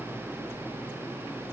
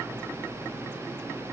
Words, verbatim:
(no speech)